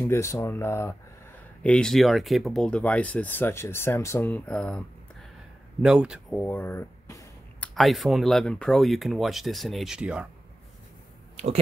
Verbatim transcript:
this on uh, H D R capable devices such as Samsung uh, Note or iPhone eleven Pro. You can watch this in H D R.